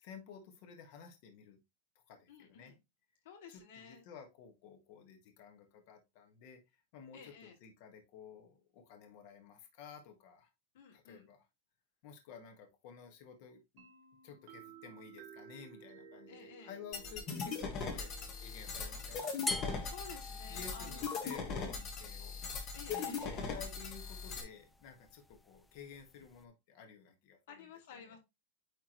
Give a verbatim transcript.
先方とそれで話してみるとかですよね。うんうん、そうですね。ちょっと実はこうこうこうで時間がかかったんで、まあ、もうちょっと追加でこうお金もらえますかとか、例えば、うんうん、もしくはなんかここの仕事ちょっと削ってもいいですかねみたいな感じで会話をすると結構軽減されますよね。そうですね。要するにっていうことでなんかちょっとこう軽減するものってあるような気がするんですよね。ありますあります。